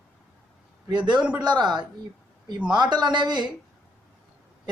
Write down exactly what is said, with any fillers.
ప్రియ దేవుని బిడ్డలారా, ఈ ఈ మాటలు అనేవి